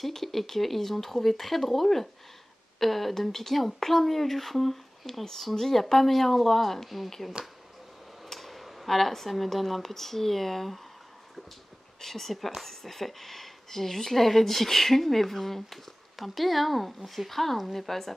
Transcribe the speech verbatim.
et qu'ils ont trouvé très drôle euh, de me piquer en plein milieu du front. Ils se sont dit il n'y a pas meilleur endroit, donc euh, voilà, ça me donne un petit... Euh, je sais pas, ça fait... J'ai juste l'air ridicule, mais bon, tant pis, hein, on s'y fera, on n'est pas à ça.